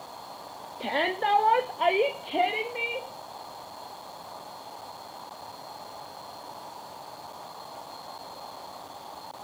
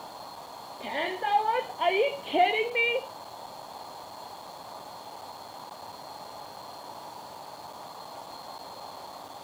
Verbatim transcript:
ten dollars? Are you kidding me?